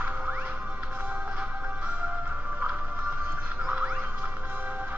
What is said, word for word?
(no speech)